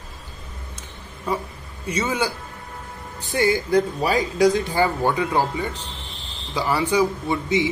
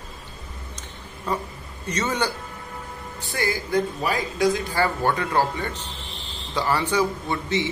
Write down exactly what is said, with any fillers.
Now you will say that why does it have water droplets? The answer would be